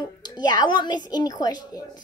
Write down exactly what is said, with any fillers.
Yeah, I won't miss any questions.